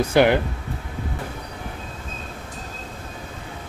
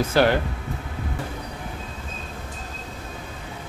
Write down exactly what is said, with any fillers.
Sir,